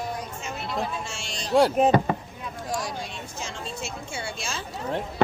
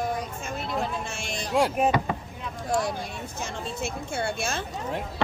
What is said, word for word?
Alright, so how are you doing tonight? Good. Good. My name's Jen. I'll be taking care of you. All right.